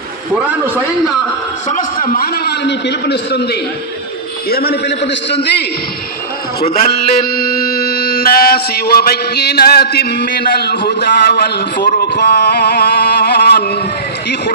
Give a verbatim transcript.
ఖురాన్ స్వయంగా సమస్త మానవాళిని పిలుపునిస్తుంది. ఏమని పిలుపునిస్తుంది? హుదల్లిన్నాసి వబయ్యినాతిన్ మినల్ హుదా వల్ ఫుర్ఖాన్. ఈ